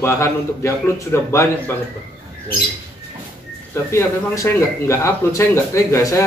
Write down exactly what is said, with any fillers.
Bahan untuk diupload sudah banyak banget, Pak. Ya, ya. Tapi ya memang saya nggak nggak upload, saya nggak tega, saya